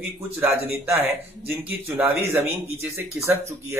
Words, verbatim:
कि कुछ राजनेता हैं जिनकी चुनावी जमीन पीछे से खिसक चुकी है।